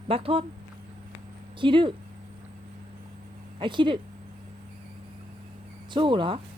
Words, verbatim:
บักทนขี้ดื้อไอ้ขี้ดื้อสู้เหรอ